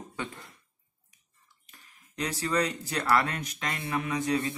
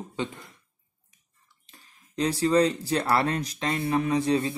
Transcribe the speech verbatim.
એ સિવાય જે આર્નેસ્ટાઇન નામના જે